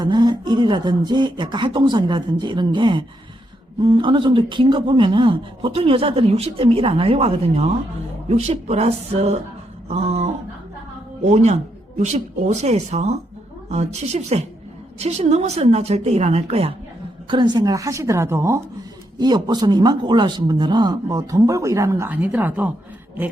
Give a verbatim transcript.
는 일이라든지 약간 활동성이라든지 이런 게 음, 어느 정도 긴 거 보면은 보통 여자들은 육십 대면 일 안 하려고 하거든요. 육십 플러스 어, 오 년, 육십오 세에서 어, 칠십 세, 칠십 넘어서는 나 절대 일 안 할 거야. 그런 생각을 하시더라도 이 엽보선이 이만큼 올라오신 분들은 뭐 돈 벌고 일하는 거 아니더라도